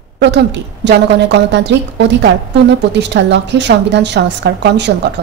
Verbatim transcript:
প্রথমটি জনগণের গণতান্ত্রিক অধিকার পুনঃপ্রতিষ্ঠার লক্ষ্যে সংবিধান সংস্কার কমিশন গঠন।